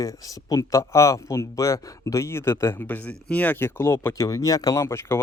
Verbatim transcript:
з пункту А в пункт Б доїдете без ніяких клопотів, ніяка лампочка